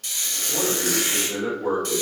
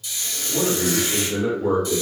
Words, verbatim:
One of these is in at work